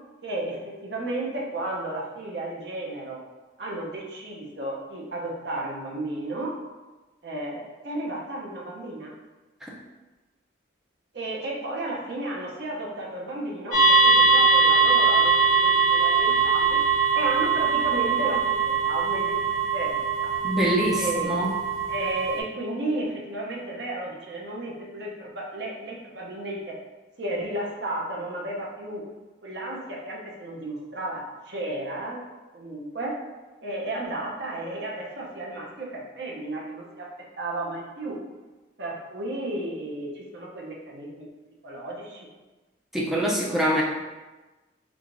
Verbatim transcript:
che effettivamente quando la figlia e il genero hanno deciso di adottare un bambino, eh, è arrivata una bambina. E, e poi alla fine hanno sia adottato il bambino, che purtroppo la loro adozione e hanno praticamente la stessa un'identità. Bellissimo. E, e, e quindi effettivamente è vero, dice, nel momento in cui lei, proba- lei, lei probabilmente si è rilassata, non aveva più quell'ansia che anche se non dimostrava c'era, comunque, e è andata e adesso sia il maschio che è femmina, che non si aspettava mai più. Per cui ci sono quei meccanismi psicologici. Sì, quello sicuramente.